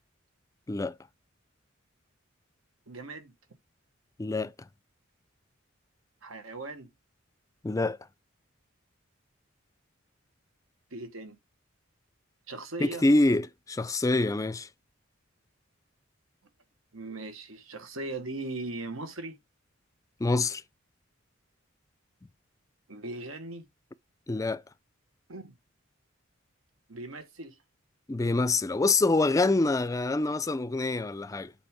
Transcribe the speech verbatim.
لا. جماد. لا. حيوان. لا. في ايه تاني؟ في شخصية. كتير شخصية، ماشي. ماشي، الشخصية دي مصري. مصر. بيغني. لا. بيمثل. بيمثل. بص، هو غنى غنى مثلا أغنية ولا حاجة.